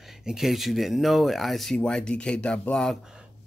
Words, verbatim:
In case you didn't know, at I C Y D K dot blog